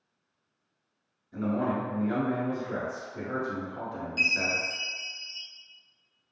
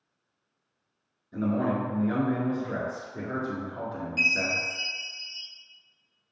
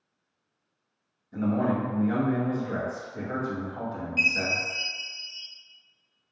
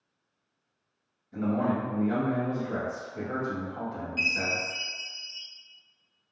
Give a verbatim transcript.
In the morning, when the young man was dressed, a herdsman called to him and said,